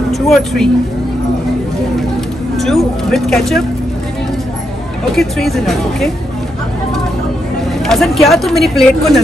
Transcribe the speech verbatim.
Two or three? Two with ketchup? Okay, three is enough, okay? Hasan, क्या तुम मेरी plate को